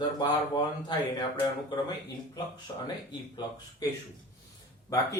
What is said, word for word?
બહાર વહન થાય એને આપણે અનુક્રમે ઇનફ્લક્સ અને ઇફ્લક્સ કહીશું. બાકી